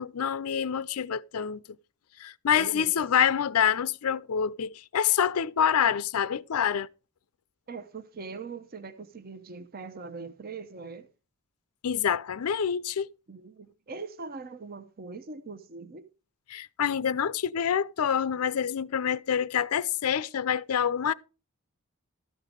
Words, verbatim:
não me motiva tanto. Mas Uhum. isso vai mudar, não se preocupe. É só temporário, sabe, Clara? É porque você vai conseguir de peça lá da empresa, é? Exatamente. Uhum. Eles falaram alguma coisa, inclusive? Ainda não tive retorno, mas eles me prometeram que até sexta vai ter alguma